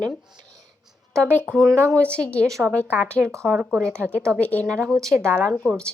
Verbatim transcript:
তবে খুলনা হচ্ছে গিয়ে সবাই কাঠের ঘর করে থাকে, তবে এনারা হচ্ছে দালান করছে।